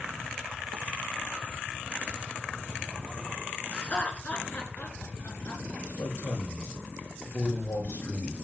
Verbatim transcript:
Full walk through.